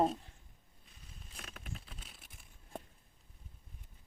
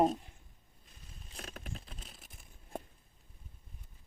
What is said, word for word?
(no speech)